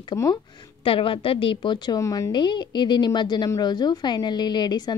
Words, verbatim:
తర్వాత దీపోత్సవం అండి. ఇది నిమజ్జనం రోజు. Finally ladies